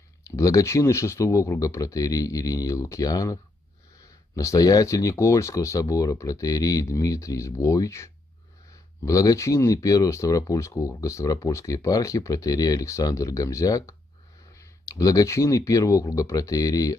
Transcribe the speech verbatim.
благочинный шестого округа протоиерей Ириний Лукьянов, настоятель Никольского собора протоиерей Дмитрий Избович, благочинный первого Ставропольского округа Ставропольской епархии протоиерей Александр Гомзяк, благочинный первого округа протоиерей